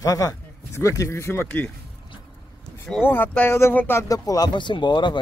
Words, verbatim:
Vai, vai. Segura aqui, me filma aqui. Me filma Porra, aqui. Até eu dei vontade de eu pular, vai-se embora, velho.